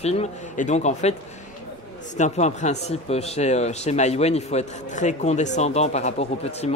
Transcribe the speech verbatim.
film. Et donc en fait c'est un peu un principe chez, chez Maïwenn, il faut être très condescendant par rapport aux petits